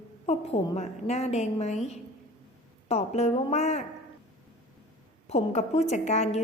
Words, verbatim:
ว่าผมอะหน้าแดงไหมตอบเลยว่ามากผมกับผู้จัดการยืน